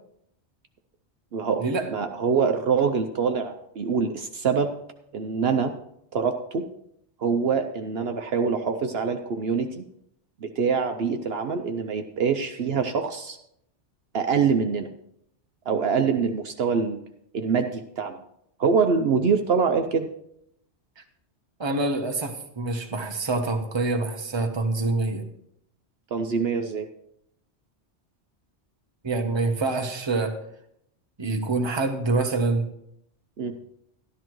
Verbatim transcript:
ما ليه هو لا؟ ما هو الراجل طالع بيقول السبب ان انا طردته هو ان انا بحاول احافظ على الكوميونتي بتاع بيئة العمل، ان ما يبقاش فيها شخص اقل مننا او اقل من المستوى المادي بتاعنا. هو المدير طلع قال كده. انا للاسف مش بحسها تنقية، بحسها تنظيمية. تنظيمية ازاي؟ يعني ما ينفعش يكون حد مثلا مم.